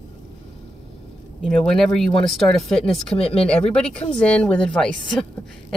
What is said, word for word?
You know, whenever you want to start a fitness commitment, everybody comes in with advice.